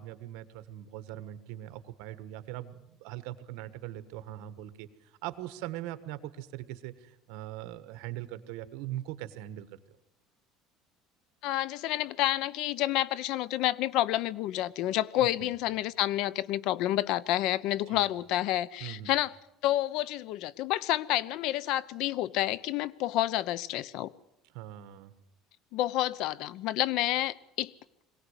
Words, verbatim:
या अभी मैं थोड़ा-सा बहुत ज़्यादा मेंटली मैं ऑक्यूपाइड हूँ या फिर आप हल्का-फुल्का नाटक कर लेते हो हाँ, हाँ बोल के। आप उस समय में अपने आप को किस तरीके से अ, हैंडल करते हो या फिर उनको कैसे हैंडल करते हो? हाँ, जैसे मैंने बताया ना कि जब मैं परेशान होती हूँ, मैं अपनी प्रॉब्लम में भूल जाती हूँ। जब कोई भी ओके। इंसान मेरे सामने आके अपनी प्रॉब्लम बताता है, अपने दुखड़ा जी। रोता है, हुँ, हुँ। है ना? तो वो चीज़ भूल जाती हूँ। बट सम टाइम ना मेरे साथ भी होता है कि मैं बहुत ज़्यादा स्ट्रेस आउट, हाँ। बहुत ज़्यादा। मतलब मैं इत